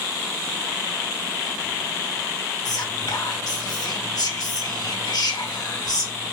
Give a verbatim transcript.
Sometimes the things you see in the shadows